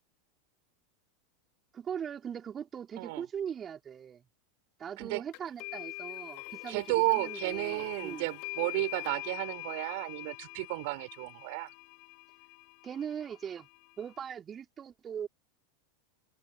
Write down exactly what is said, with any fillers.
그거를 근데 그것도 되게 응. 꾸준히 해야 돼. 나도 근데 했다 안 했다 해서 비싸게 걔도 샀는데. 걔는 이제 머리가 나게 하는 거야? 아니면 두피 건강에 좋은 거야? 걔는 이제 모발 밀도도